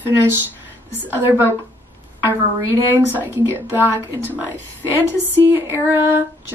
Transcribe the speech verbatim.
finish this other book I'm reading so I can get back into my fantasy era.